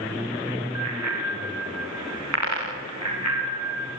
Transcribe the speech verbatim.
(no speech)